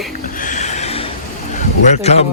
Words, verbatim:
Welcome